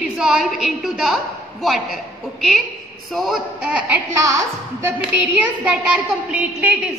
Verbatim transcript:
dissolve into the water. Okay, so uh, at last the materials that are completely dissolved